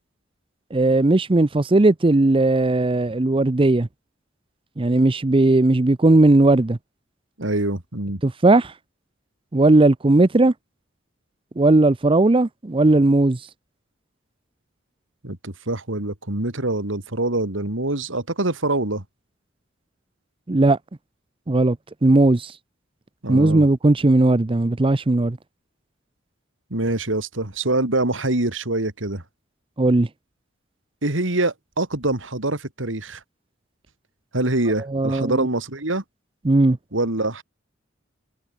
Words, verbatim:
آه، مش من فصيلة ال- آه، الوردية. يعني مش بي مش بيكون من وردة. ايوه. مم. تفاح ولا الكمثرى ولا الفراولة ولا الموز؟ التفاح ولا الكمثرى ولا الفراولة ولا الموز؟ اعتقد الفراولة. لا، غلط، الموز. الموز ما اه. بيكونش من وردة، ما بيطلعش من وردة. ماشي يا اسطى، سؤال بقى محير شوية كده. قولي. ايه هي اقدم حضارة في التاريخ؟ هل هي الحضارة آه. المصرية مم. ولا